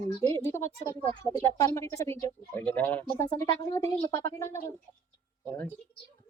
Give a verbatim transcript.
Hindi, dito ka sa kanila. Para makita sa video. Magsasalita ka nga din, magpapakilala ka.